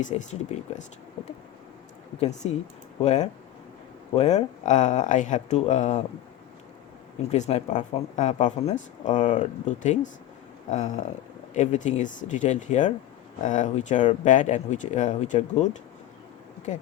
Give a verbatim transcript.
this H T T P request. Okay, you can see where where uh, I have to uh, increase my perform uh, performance or do things. Uh, everything is detailed here, uh, which are bad and which uh, which are good. Okay,